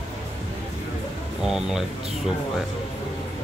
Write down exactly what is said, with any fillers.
Omelette, suppe.